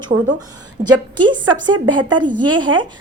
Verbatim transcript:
छोड़ दो। जबकि सबसे बेहतर ये है